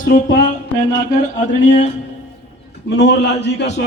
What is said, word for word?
रूपा पहनाकर आदरणीय मनोहर लाल जी का स्वागत